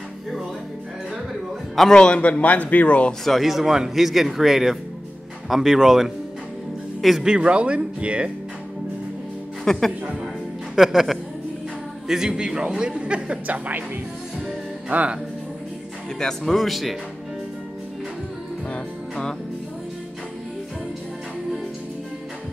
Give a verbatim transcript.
You're rolling. Is everybody rolling? I'm rolling, but mine's B-roll, so he's the one. He's getting creative. I'm B-rolling. Is B-rolling? Yeah. Is you B-rolling? That might be. Huh. Get that smooth shit. Uh, huh.